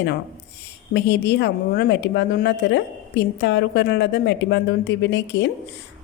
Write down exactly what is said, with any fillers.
වෙනවා. මෙහිදී හමු වුණ මැටි බඳුන් අතර පින්තාරු කරන ලද මැටි බඳුන් තිබෙන එකෙන්